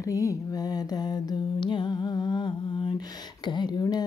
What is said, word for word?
അറിവതതു ഞാൻ കരുണ